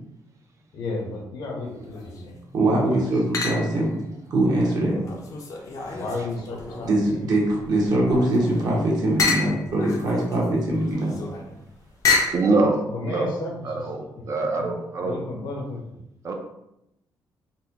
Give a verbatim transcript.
Yeah, but you gotta read this. Why are we circle past him? Who answered that? Why are we circle past him? Did the circumcision profit Timothy not? Or did Christ profit Timothy not? No, no, at all. I don't, I don't.